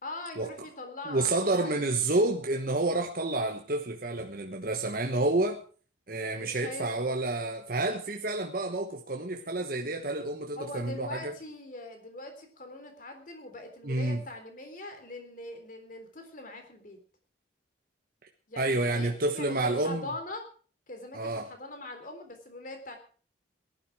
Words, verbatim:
اه يروح وق- يطلعها. وصدر من الزوج ان هو راح طلع الطفل فعلا من المدرسه، مع ان هو آه، مش مش هيدفع هيدفع. ولا. فهل في فعلا بقى موقف قانوني في حاله زي ديت؟ هل الام تقدر هو تعمل له حاجه؟ دلوقتي دلوقتي القانون اتعدل وبقت الولاية امم. التعليمية لل... لل- للطفل معاه في البيت. يعني ايوه، يعني زمان الطفل كانت مع الام. الحضانة، كان زمان كانت اه. الحضانة مع الأم، بس الولاية